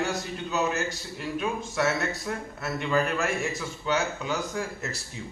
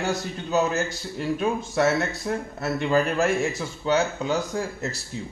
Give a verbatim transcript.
minus e to the power x into sin x and divided by x square plus x cube.